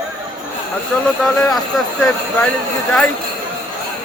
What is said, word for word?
আর চলো তাহলে আস্তে আস্তে বাইরের দিকে যাই।